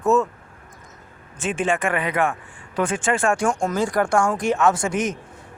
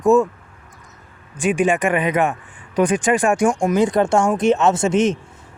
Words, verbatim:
को जीत दिलाकर रहेगा। तो शिक्षक साथियों, उम्मीद करता हूं कि आप सभी